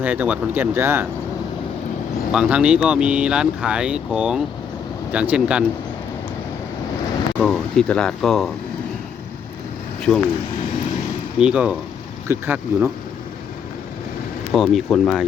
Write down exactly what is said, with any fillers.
แพจังหวัดขอนแก่นจ้าฝั่งทางนี้ก็มีร้านขายของอย่างเช่นกันก็ที่ตลาดก็ช่วงนี้ก็คึกคักอยู่เนาะก็มีคนมา